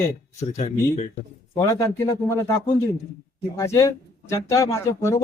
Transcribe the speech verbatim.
सोळा तारखेला तुम्हाला दाखवून देईन की माझे जनता माझ्या बरोबर